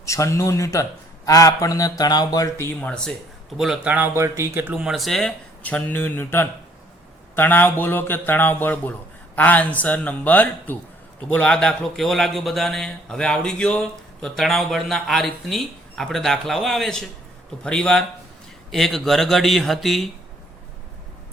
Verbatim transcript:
છન્નું ન્યૂટન આ આપણને તણાવ બળ ટી મળશે. તો બોલો તણાવ બળ ટી કેટલું મળશે? છન્નું ન્યૂટન. તણાવ બોલો કે તણાવ બળ બોલો? આ આન્સર નંબર ટુ. તો બોલો આ દાખલો કેવો લાગ્યો બધાને? હવે આવડી ગયો? તો તણાવ બળના આ રીતની આપણે દાખલાઓ આવે છે. તો ફરીવાર, એક ગરગડી હતી,